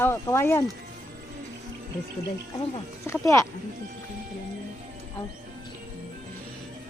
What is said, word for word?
Oh, kawayan. Presko day. Ano ba? Sakat ya.